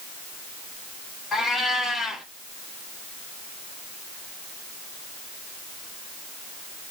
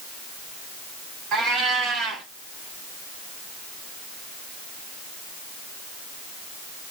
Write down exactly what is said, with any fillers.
(no speech)